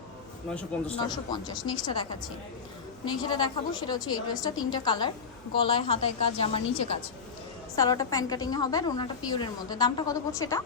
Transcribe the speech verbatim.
নয়শো পঞ্চাশ নয়শো পঞ্চাশ। নেক্সটটা দেখাচ্ছি, নেক্সটটা দেখাবো সেটা হচ্ছে এই ড্রেসটা, তিনটা কালার, গলায় হাতায় কাজ, জামার নিচে কাজ, সালোয়ারটা প্যান্ট কাটিংয়ে হবে আর ওনাটা পিওরের মধ্যে। দামটা কত পড়ছে এটা?